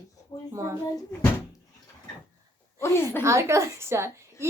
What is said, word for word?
O yüzden geldim mi? O yüzden arkadaşlar